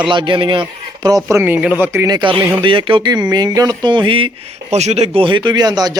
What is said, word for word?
ਲੱਗ ਜਾਂਦੀਆਂ। ਪ੍ਰੋਪਰ ਮੀਂਗਣ ਬੱਕਰੀ ਨੇ ਕਰਨੀ ਹੁੰਦੀ ਹੈ, ਕਿਉਂਕਿ ਮੀਂਗਣ ਤੋਂ ਹੀ ਪਸ਼ੂ ਦੇ ਗੋਹੇ ਤੋਂ ਵੀ ਅੰਦਾਜ਼ਾ